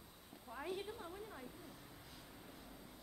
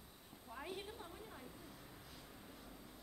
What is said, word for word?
Why are you doing